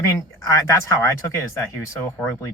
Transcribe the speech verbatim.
I mean, I, that's how I took it, is that he was so horribly